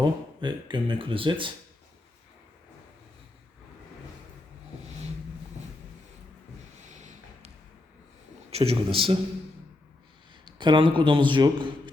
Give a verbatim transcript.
ve gömme klozet. Çocuk odası. Karanlık odamız yok.